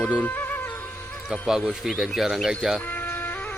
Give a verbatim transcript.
मधून गप्पा गोष्टी त्यांच्या रंगायच्या